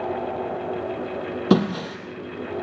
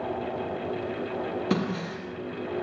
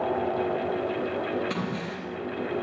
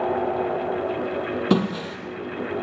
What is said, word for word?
(no speech)